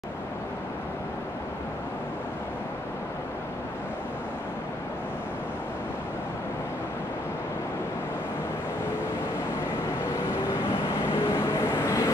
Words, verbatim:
(no speech)